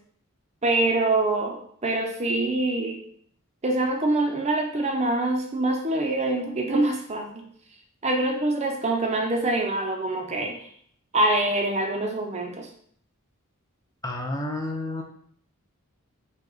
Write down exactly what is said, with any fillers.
pero, pero sí, que sean como una lectura más, más fluida y un poquito más fácil. Algunos profesores como que me han desanimado como que a leer en algunos momentos. Ah.